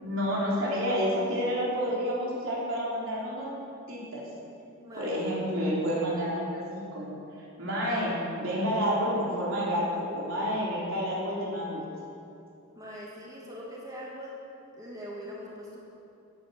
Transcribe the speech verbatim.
No, no sabía. Esa piedra la podríamos usar para mandarnos notitas. Por Mae, ejemplo, él puede mandarnos así como, Mae, venga al árbol con forma de gato o Mae, venga al árbol de mangos. mae, sí, solo que ese árbol le hubiéramos puesto